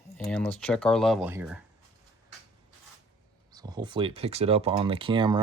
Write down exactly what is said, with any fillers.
And let's check our level here. So hopefully it picks it up on the camera.